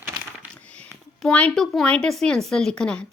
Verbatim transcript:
Point to point ਅਸੀਂ answer ਲਿਖਣਾ ਹੈ।